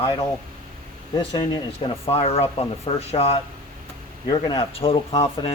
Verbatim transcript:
idle. This engine is going to fire up on the first shot. You're going to have total confidence